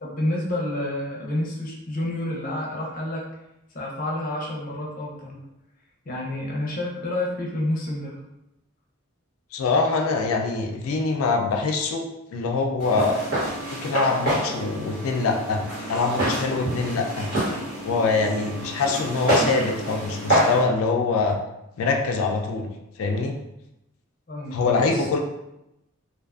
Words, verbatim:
طب بالنسبة لفينيسيوس جونيور اللي ع- راح قال لك سأفعلها عشر مرات أفضل، يعني أنا شايف إيه رأيك فيه في الموسم ده؟ بصراحة أنا يعني فيني ما بحسه اللي هو ممكن ألعب ماتش واتنين لأ، ألعب ماتش حلو واتنين لأ. هو يعني مش حاسه إن هو ثابت أو مش مستوى اللي هو مركز على طول، فاهمني؟ فاهمك هو اه لعيب بس. وكل